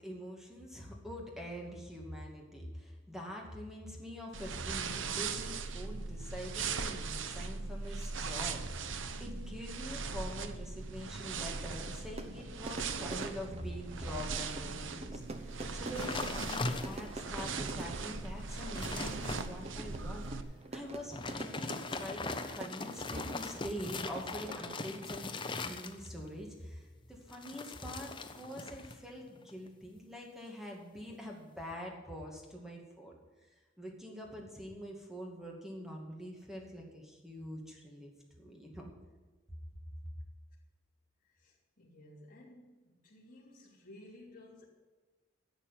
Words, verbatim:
Emotions, wood, and humanity. That reminds me of a dream business who decided to resign from his job. It gave me a formal resignation letter saying it was tired of being job and refused. So the tax started tracking tax and invoices one by one. I was practically trying to convince them to stay, offering updates and cleaning storage. The funniest part was I felt guilty, like I had been a bad boss to my phone. Waking up and seeing my phone working normally felt like a huge relief to me, you know. Yes, and dreams really tells